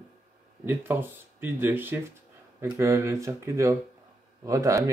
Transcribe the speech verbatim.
Need for Speed Shift avec euh, le circuit de Road